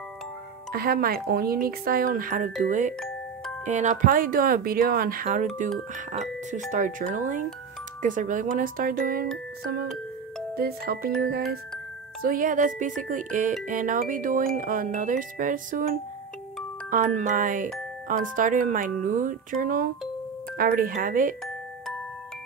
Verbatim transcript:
I have my own unique style on how to do it, and I'll probably do a video on how to do how to start journaling, because I really want to start doing some of this, helping you guys. So yeah, that's basically it, and I'll be doing another spread soon on my on starting my new journal. I already have it,